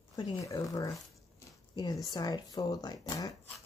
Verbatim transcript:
putting it over, you know, the side fold like that.